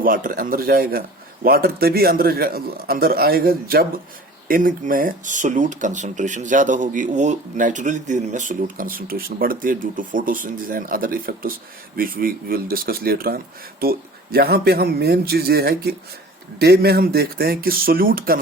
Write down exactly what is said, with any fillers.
Water अंदर जाएगा। Water तभी अंदर अंदर आएगा जब इनमें सोल्यूट कंसंट्रेशन ज्यादा होगी। वो नेचुरली दिन में सोल्यूट कंसंट्रेशन बढ़ती है due to photosynthesis and other effects which we will discuss later on. तो यहाँ पे हम मेन चीज ये है कि डे में हम देखते हैं कि सोल्यूट